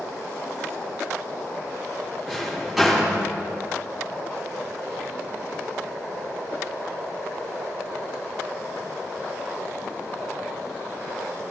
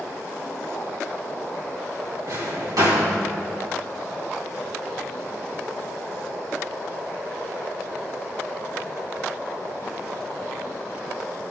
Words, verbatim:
(no speech)